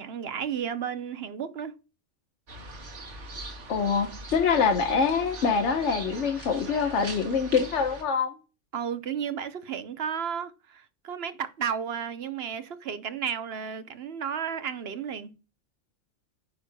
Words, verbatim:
nhận giải gì ở bên Hàn Quốc nữa. Ồ, tính ra là bả bà đó là diễn viên phụ chứ đâu phải là diễn viên chính đâu đúng không? Ừ, kiểu như bả xuất hiện có có mấy tập đầu à, nhưng mà xuất hiện cảnh nào là cảnh đó ăn điểm liền.